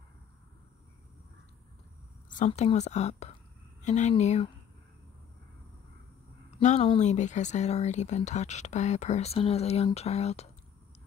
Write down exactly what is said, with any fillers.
Something was up, and I knew. Not only because I had already been touched by a person as a young child,